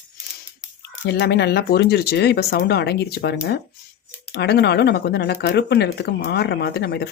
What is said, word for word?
எல்லாமே நல்லா பொரிஞ்சிருச்சு. இப்போ சவுண்டும் அடங்கிருச்சு பாருங்கள். அடங்கினாலும் நமக்கு வந்து நல்லா கருப்பு நிறத்துக்கு மாறுற மாதிரி நம்ம இதை